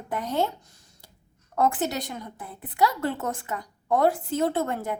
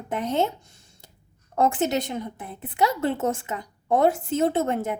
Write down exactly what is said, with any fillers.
होता है, ऑक्सीडेशन होता है किसका, ग्लूकोज का, और सी ओ टू बन जाता